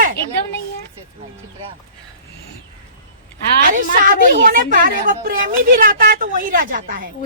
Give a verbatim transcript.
एकदम नहीं है। अरे शादी होने पर एगो प्रेमी भी रहता है तो वही रह जाता है।